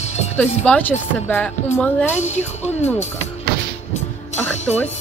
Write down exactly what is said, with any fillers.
Хтось бачив себе у маленьких онуках, а хтось